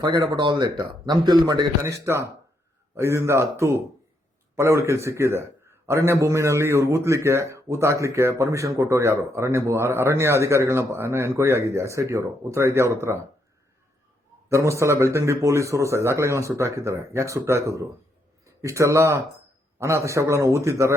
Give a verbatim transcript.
Forget about all that. ನಮ್ಮ ತಿಳಿದ ಮಟ್ಟಿಗೆ ಕನಿಷ್ಠ ಐದರಿಂದ ಹತ್ತು ಪಳೆಯುಳಿಕೆ ಸಿಕ್ಕಿದೆ. ಅರಣ್ಯ ಭೂಮಿನಲ್ಲಿ ಇವ್ರಿಗೆ ಊತಲಿಕ್ಕೆ ಊತ ಹಾಕ್ಲಿಕ್ಕೆ ಪರ್ಮಿಷನ್ ಕೊಟ್ಟವ್ರು ಯಾರು? ಅರಣ್ಯ ಭೂ ಅರಣ್ಯ ಅಧಿಕಾರಿಗಳನ್ನ ಎನ್ಕ್ವೈರಿ ಆಗಿದೆಯಾ ಎಸ್ ಐ ಟಿ ಅವರು? ಉತ್ತರ ಇದೆಯಾ ಅವ್ರ ಹತ್ರ? ಧರ್ಮಸ್ಥಳ ಬೆಳ್ತಂಗಡಿ ಪೊಲೀಸರು ದಾಖಲೆಗಳನ್ನ ಸುಟ್ಟಾಕಿದ್ದಾರೆ. ಯಾಕೆ ಸುಟ್ಟಾಕಿದ್ರು? ಇಷ್ಟೆಲ್ಲ ಅನಾಥ ಶವಗಳನ್ನು ಊತಿದ್ದಾರೆ.